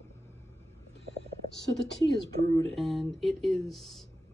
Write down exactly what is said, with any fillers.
So the tea is brewed and it is